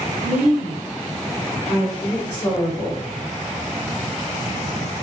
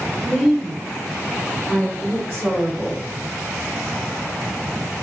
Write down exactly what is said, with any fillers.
maybe I look horrible.